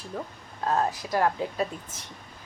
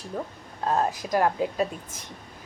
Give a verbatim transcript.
ছিল সেটার আপডেটটা দিচ্ছি।